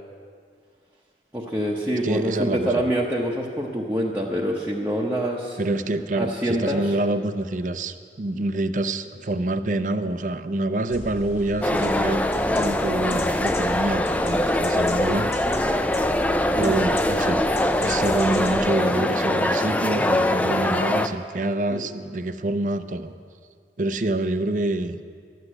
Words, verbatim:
Porque sí, Es que puedes esa es la empezar a cosa. mirarte cosas por tu cuenta, pero si no las Pero es que, claro, si estás en un asientas, grado, pues necesitas, necesitas formarte en algo, o sea, una base para luego ya seguir haciendo la economía, porque es que si no, pero bueno, sí, se aguanta mucho según el sitio, el tipo de animales, el que hagas, de qué forma, todo. Pero sí, a ver, yo creo que